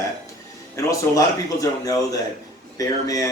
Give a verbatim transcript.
And also, a lot of people don't know that Bearman